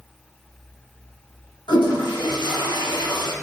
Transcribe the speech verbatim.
(no speech)